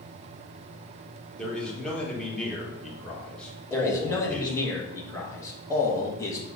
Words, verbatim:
There is no enemy near, he cries. There is no enemy near, he cries. All is